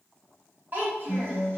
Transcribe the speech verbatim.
Enter.